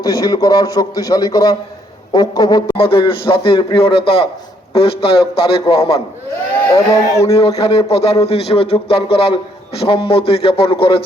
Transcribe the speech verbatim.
গতিশীল করার, শক্তিশালী করা, ঐক্যবদ্ধ আমাদের জাতির প্রিয় নেতা দেশ নায়ক তারেক রহমান, এবং উনি ওখানে প্রধান অতিথি হিসেবে যোগদান করার সম্মতি জ্ঞাপন করেছেন।